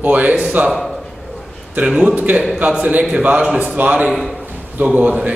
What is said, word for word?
O E S-a trenutke kad se neke važne stvari dogode.